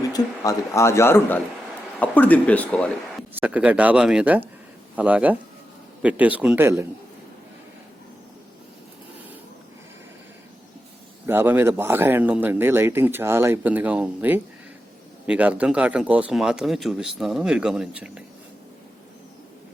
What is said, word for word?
అది ఆ జారు ఉండాలి, అప్పుడు దింపేసుకోవాలి. చక్కగా డాబా మీద అలాగా పెట్టేసుకుంటూ వెళ్ళండి. డాబా మీద బాగా ఎండ ఉందండి, లైటింగ్ చాలా ఇబ్బందిగా ఉంది. మీకు అర్థం కావటం కోసం మాత్రమే చూపిస్తున్నాను, మీరు గమనించండి.